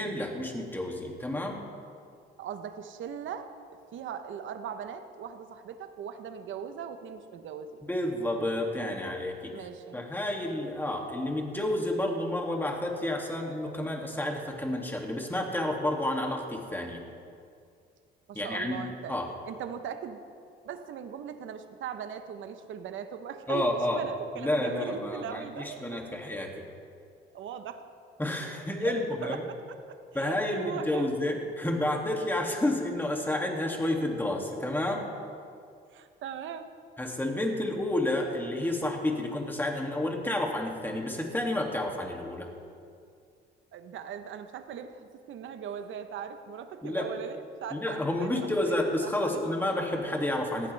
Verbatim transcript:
لا مش متجوزين. تمام؟ قصدك الشله فيها الاربع بنات، واحده صاحبتك وواحده متجوزه واثنين مش متجوزين. بالضبط، يعني عليكي. ماشي. فهاي اه اللي متجوزه برضه مره بعثت لي عشان انه كمان اساعدها في كم شغله، بس ما بتعرف برضه عن علاقتي الثانيه. ما شاء يعني الله. عن انت اه انت متاكد بس من جمله انا مش بتاع بنات وماليش في البنات وما اه كلمنيش بنات اه والكلام لا لا الكتير ما, ما الاول عنديش ده؟ بنات في حياتي. واضح. المهم، فهاي المتجوزة بعثت لي على اساس انه اساعدها شوي في الدراسة. تمام؟ تمام. هسا البنت الاولى اللي هي صاحبتي اللي كنت بساعدها من اول بتعرف عن الثاني، بس الثاني ما بتعرف عن الاولى. ده انا مش عارفه ليه بتحسسني انها جوازات، عارف مراتك لا الاولانيه مش عارفه لا هم مش جوازات، بس خلص انا ما بحب حدا يعرف عن